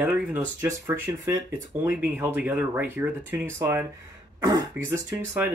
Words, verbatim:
Even though it's just friction fit, it's only being held together right here at the tuning slide because this tuning slide